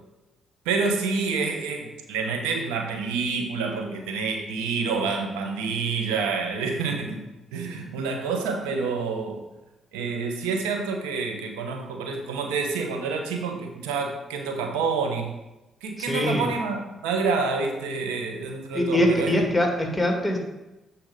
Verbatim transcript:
Pero sí, eh, eh, le meten la película porque tenés tiro, ban- pandilla, una cosa, pero eh, sí es cierto que, que conozco, por eso- como te decía, cuando era chico que escuchaba Kendo Caponi. Que Kendo Caponi Sí, me me agrada, ¿viste? Eh, Dentro de y, y todo, es pero que, y es es que, a- es que antes